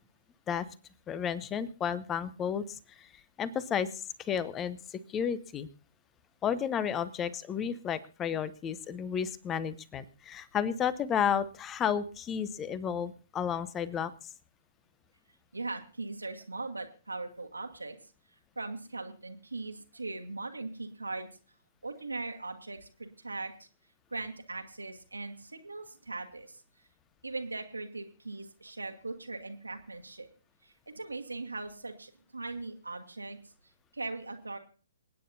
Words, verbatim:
theft prevention, while bank vaults emphasize skill and security. Ordinary objects reflect priorities and risk management. Have you thought about how keys evolve alongside locks? You have keys are small but powerful objects. From skeleton keys to modern key cards, ordinary objects protect, grant access, and signal status. Even decorative keys show culture and craftsmanship. It's amazing how such tiny objects carry authority